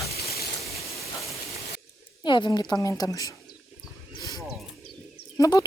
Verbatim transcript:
Nie wiem, nie pamiętam już. No bo